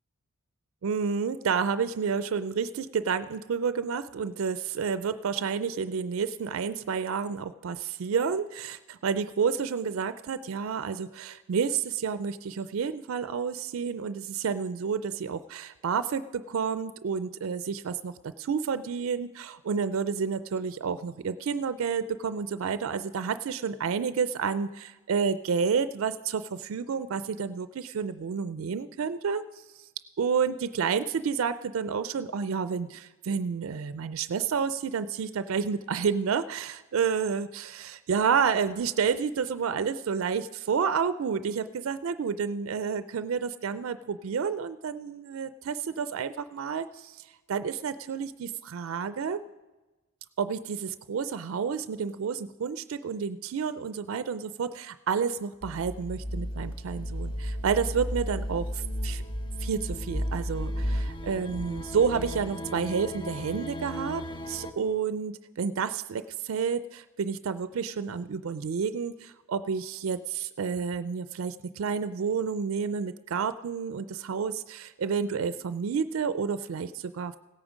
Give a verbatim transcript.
Mhm, da habe ich mir schon richtig Gedanken drüber gemacht und das, äh, wird wahrscheinlich in den nächsten ein, zwei Jahren auch passieren, weil die Große schon gesagt hat: „Ja, also nächstes Jahr möchte ich auf jeden Fall ausziehen.“ Und es ist ja nun so, dass sie auch BAföG bekommt und, äh, sich was noch dazu verdient und dann würde sie natürlich auch noch ihr Kindergeld bekommen und so weiter. Also, da hat sie schon einiges an, äh, Geld, was zur Verfügung, was sie dann wirklich für 'ne Wohnung nehmen könnte. Und die Kleinste, die sagte dann auch schon: „Oh ja, wenn wenn, äh, meine Schwester auszieht, dann ziehe ich da gleich mit ein“, ne? Äh, ja, äh, die stellt sich das immer alles so leicht vor, aber gut. Ich habe gesagt: „Na gut, dann, äh, können wir das gern mal probieren und dann, äh, teste das einfach mal.“ Dann ist natürlich die Frage, ob ich dieses große Haus mit dem großen Grundstück und den Tieren und so weiter und so fort alles noch behalten möchte mit meinem kleinen Sohn, weil das wird mir dann auch v viel zu viel. Also, ähm, so habe ich ja noch zwei helfende Hände gehabt und wenn das wegfällt, bin ich da wirklich schon am Überlegen, ob ich jetzt, äh, mir vielleicht 'ne kleine Wohnung nehme mit Garten und das Haus eventuell vermiete oder vielleicht sogar